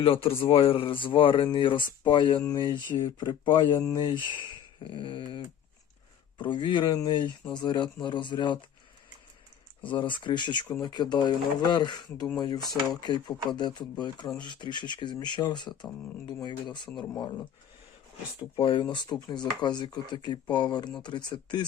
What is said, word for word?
Акумулятор звар, зварений, розпаяний, припаяний, е, провірений на заряд, на розряд. Зараз кришечку накидаю наверх, думаю, все окей попаде тут, бо екран же трішечки зміщався, там, думаю, буде все нормально. Приступаю наступний заказик, отакий павер на тридцять тисяч.